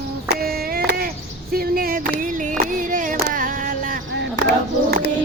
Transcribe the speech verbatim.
શિવને દિલી રે વાલા પ્રભુ